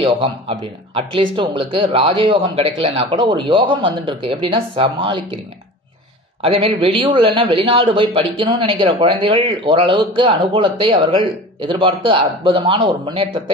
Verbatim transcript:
யோகம் அப்படின்னு. அட்லீஸ்ட் உங்களுக்கு ராஜயோகம் கிடைக்கலன்னா கூட ஒரு யோகம் வந்துட்டு இருக்கு. எப்படின்னா சமாளிக்கிறீங்க. அதே மாதிரி வெளியூர்லன்னா வெளிநாடு போய் படிக்கணும்னு நினைக்கிற குழந்தைகள் ஓரளவுக்கு அனுகூலத்தை அவர்கள் எதிர்பார்த்து அற்புதமான ஒரு முன்னேற்றத்தை